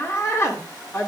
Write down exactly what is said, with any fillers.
Ah!